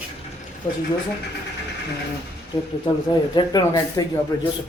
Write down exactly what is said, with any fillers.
પછી જોશું ટ્રેક્ટર ચાલુ થાય ટ્રેક્ટરનો કાંઈક થઈ ગયો આપણે જોશું